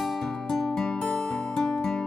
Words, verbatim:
(no speech)